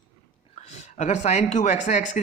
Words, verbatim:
अगर sine cube x है, x की